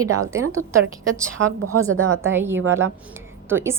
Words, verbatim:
डालते हैं ना तो तड़के का झाग बहुत ज़्यादा आता है ये वाला। तो इस